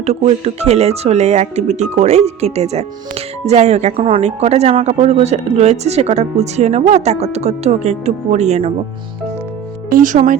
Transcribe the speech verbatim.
টুকু একটু খেলে চলে অ্যাক্টিভিটি করেই কেটে যায়। যাই হোক, এখন অনেক কটা জামা কাপড় রয়েছে, সে কটা গুছিয়ে নেবো আর তা করতে করতে ওকে একটু পরিয়ে নেবো। এই সময়